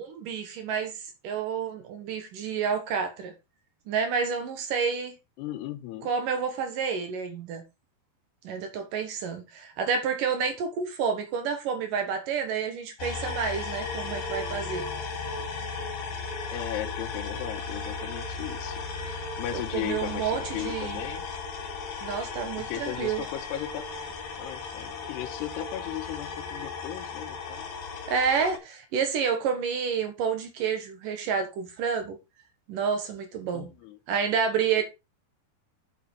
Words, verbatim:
um bife, mas eu um bife de alcatra, né? Mas eu não sei uhum. como eu vou fazer ele ainda. Ainda tô pensando. Até porque eu nem tô com fome. Quando a fome vai batendo, aí a gente pensa mais, né? Como é que vai fazer. É, pior que é verdade, exatamente isso. Mas eu o dia um monte de... também. Nossa, tá muito tranquilo. Porque às vezes uma coisa pode estar... Ah, tá. Isso até pode adicionar um pouquinho depois, né? É, e assim, eu comi um pão de queijo recheado com frango. Nossa, muito bom. Uhum. Ainda abri ele